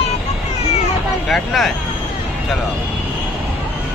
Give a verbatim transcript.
बैठना है, चलो।